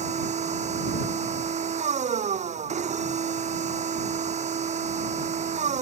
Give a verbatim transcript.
(no speech)